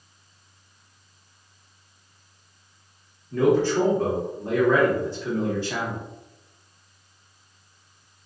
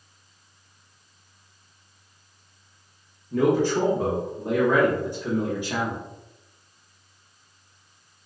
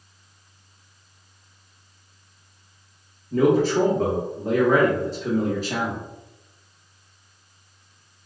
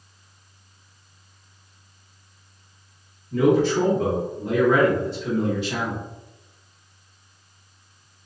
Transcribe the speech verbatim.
No patrol boat lay ready with its familiar channel.